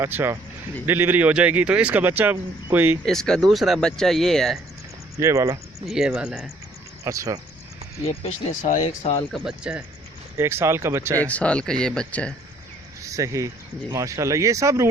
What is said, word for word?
अच्छा, डिलीवरी हो जाएगी। तो इसका बच्चा कोई, इसका दूसरा बच्चा ये है, ये वाला, ये वाला है। अच्छा, ये पिछले साल एक साल का बच्चा है। एक साल का बच्चा है, एक साल का ये बच्चा है। सही जी, माशाल्लाह। ये सब